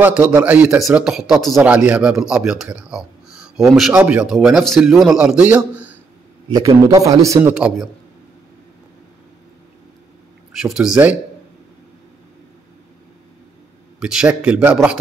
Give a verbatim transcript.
تقدر اي تأثيرات تحطها تظهر عليها بقى بالابيض كده اهو. هو مش ابيض، هو نفس اللون الارضيه لكن مضاف عليه سنه ابيض. شفتوا ازاي؟ بتشكل بقى براحتك.